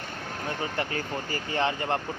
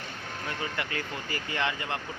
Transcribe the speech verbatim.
हमें थोड़ी तकलीफ़ होती है कि यार जब आपको